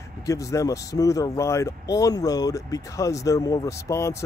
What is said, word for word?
It gives them a smoother ride on road because they're more responsive